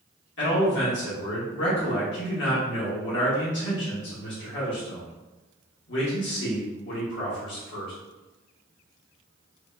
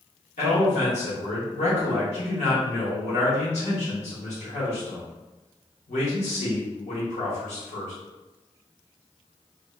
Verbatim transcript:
At all events, Edward, recollect you do not know what are the intentions of Mister Heatherstone. Wait and see what he proffers first.